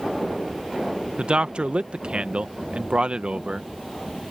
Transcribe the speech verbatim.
The doctor lit the candle and brought it over.